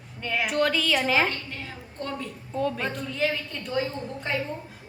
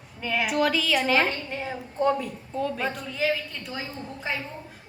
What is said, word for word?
ને ચોરી અને કોબી કોબી બધું લેવીથી ધોયું હુકાયું